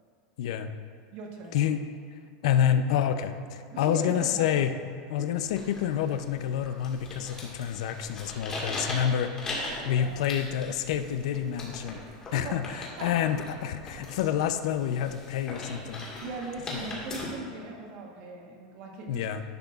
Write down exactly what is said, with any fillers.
Yeah. And then, oh, okay. I was gonna say, I was gonna say people in Roblox make a lot of money because of the transactions as well. Because remember, we played uh, Escape the Diddy Mansion, and for the last level you had to pay or something. Yeah, no, it's without paying. Like it. Yeah.